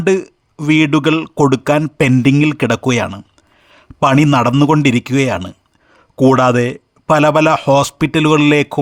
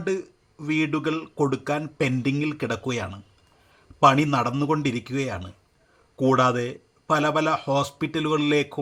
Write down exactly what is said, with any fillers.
വീടുകൾ കൊടുക്കാൻ പെൻഡിങ്ങിൽ കിടക്കുകയാണ്. പണി നടന്നുകൊണ്ടിരിക്കുകയാണ്. കൂടാതെ പല പല ഹോസ്പിറ്റലുകളിലേക്കും